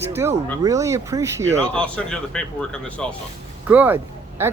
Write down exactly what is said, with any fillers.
Still really appreciate it. I'll send you the paperwork on this also. Good.